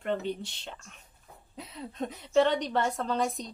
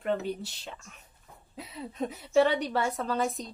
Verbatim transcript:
probinsya. Pero diba sa mga